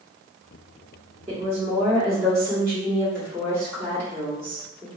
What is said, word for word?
It was more as though some genie of the forest-clad hills